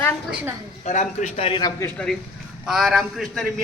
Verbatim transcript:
Ramakrishna Hari Ramakrishna Hari Ramakrishna Hari Ramakrishna Hari.